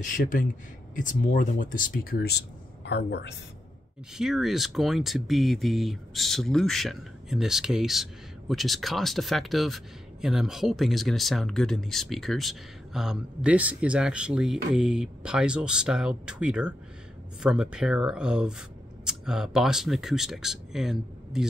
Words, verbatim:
The shipping, it's more than what the speakers are worth. And here is going to be the solution in this case, which is cost effective and I'm hoping is going to sound good in these speakers. Um, this is actually a piezo styled tweeter from a pair of uh, Boston Acoustics, and these